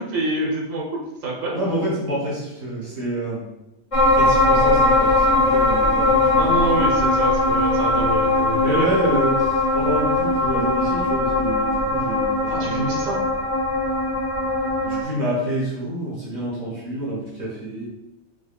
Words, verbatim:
payer honnêtement, sympa. Non, mais en fait, bon après c'est c'est, heu, pas de circonstance, hein, pas de difficulté, heu, Non, non, non, oui, c'est ça, ça devait c'est un temps de pour Mais ouais, libérer. heu, avoir une coupe, heu, à domicile, tu vois? Parce que du coup j'ai Ah, tu fais aussi ça? Du coup, il m'a appelé et tout, on s'est bien entendu, on a bu le café.